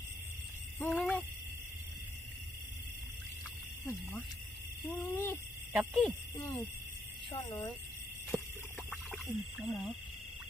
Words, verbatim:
นี่นี่นี่ไหนวะนี่นี่จับดินี่ช่อนน้อยอืมน้องหมอ